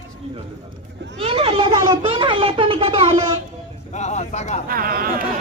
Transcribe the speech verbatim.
तीन हल्ले झाले. तीन हल्ले तुम्ही कधी आले?